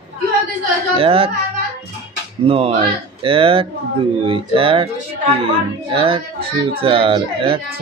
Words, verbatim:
এক নয়, এক দুই, এক তিন, এক চার, এক